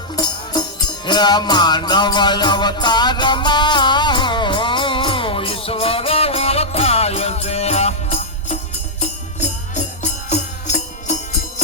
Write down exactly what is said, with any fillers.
માનવ અવતારમાં ઈશ્વર ઓળખાય છે